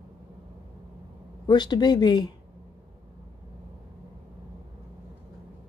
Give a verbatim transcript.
Where's the baby?